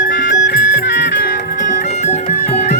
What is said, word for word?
(no speech)